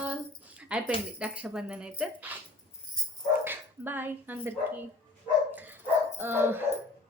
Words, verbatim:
అయిపోయింది రక్షాబంధన్ అయితే. బాయ్ అందరికీ.